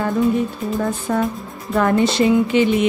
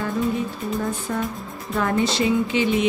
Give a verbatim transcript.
डालूँगी थोड़ा सा गार्निशिंग के लिए।